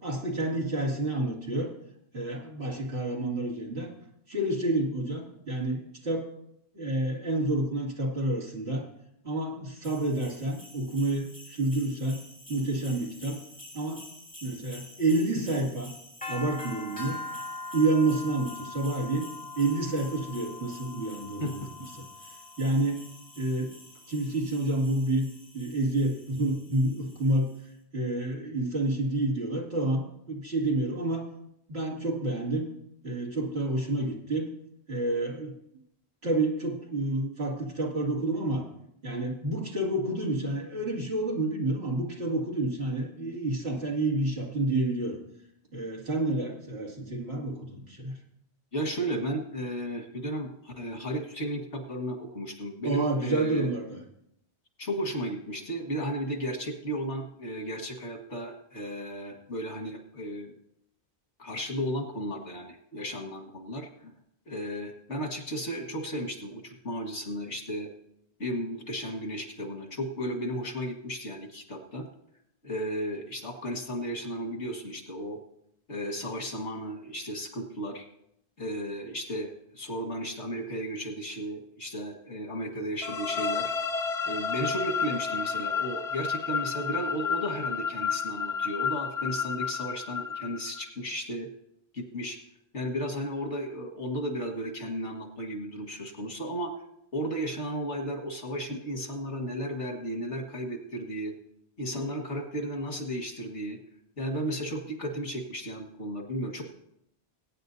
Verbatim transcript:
Aslında kendi hikâyesini anlatıyor, eee, başka kahramanlar üzerinden. Şöyle söyleyeyim hocam, yani kitap, eee, en zor okunan kitaplar arasında ama sabredersen, okumayı sürdürürsen muhteşem bir kitap. Ama mesela elli sayfa, abartmıyorum bunu, uyanmasını anlatıyor. Sabahleyin elli sayfa sürüyor nasıl uyandığını anlatması. Yani, eee, kimisi için hocam bu bir, eee, eziyet, bunu okumak, eee, insan işi değil diyorlar. Tamam, bir şey demiyorum ama ben çok beğendim. Eee, çok da hoşuma gitti. Eee, tabii çok, ııı, farklı kitaplar da okudum ama yani bu kitabı okuduğum için, hani, öyle bir şey olur mu bilmiyorum ama bu kitabı okuduğum için, hani, eee, "İhsan sen iyi bir iş yaptın." diyebiliyorum. Eee, sen neler seversin? Senin var mı okuduğun bir şeyler? Ya şöyle, ben, eee, bir dönem, eee, Halit Hüseyin'in kitaplarını okumuştum. A! Benim, Güzeldir eee, onlar da. çok hoşuma gitmişti. Bir de, hani, bir de gerçekliği olan, eee, gerçek hayatta, eee, böyle, hani, eee, karşılığı olan konularda, yani yaşanılan konular. Eee, ben açıkçası çok sevmiştim Uçurtma Avcısı'nı, işte, bir Muhteşem Güneş kitabını. Çok böyle benim hoşuma gitmişti yani iki kitap da. Eee, işte, Afganistan'da yaşananı biliyorsun, işte, o, eee, savaş zamanı, işte, sıkıntılar, eee, işte, sonradan, işte, Amerika'ya göç edişi, işte, eee, Amerika'da yaşadığı şeyler, eee, beni çok etkilemişti mesela. O gerçekten mesela biraz o o da herhâlde kendisini anlatıyor. O da Afganistan'daki savaştan kendisi çıkmış, işte, gitmiş. Yani biraz, hani, orada, ııı, onda da biraz böyle kendini anlatma gibi bir durum söz konusu ama orada yaşanan olaylar, o savaşın insanlara neler verdiği, neler kaybettirdiği, insanların karakterini nasıl değiştirdiği, yani ben mesela çok dikkatimi çekmişti yani bu konular. Bilmiyorum çok